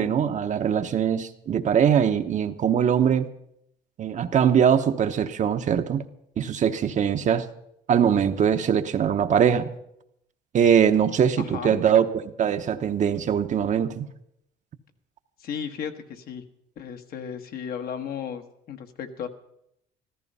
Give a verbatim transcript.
¿no? A las relaciones de pareja y, y en cómo el hombre eh, ha cambiado su percepción, ¿cierto? Y sus exigencias al momento de seleccionar una pareja. Eh, no sé si tú te Ajá. has dado cuenta de esa tendencia últimamente. Sí, fíjate que sí. Este, si hablamos con respecto